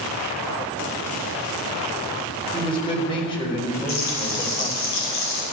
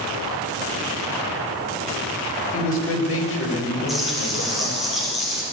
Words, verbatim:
He was good-natured and emotional.